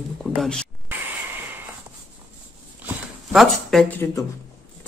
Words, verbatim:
дальше. двадцать пять рядов.